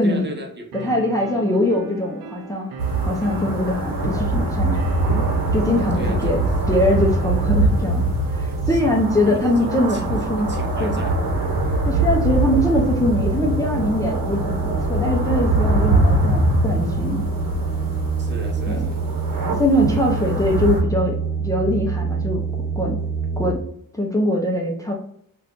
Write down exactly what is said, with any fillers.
对的对的，也不太厉害，像游泳这种，好像好像就不不是很擅长，就经常是别别人就超过了这样。虽然觉得他们真的付出，对，虽然觉得他们真的付出努力，他们第二名也也很不错，但是真的希望就能到冠军。是的是的。像这种跳水队就比较比较厉害嘛，就国国就中国队跳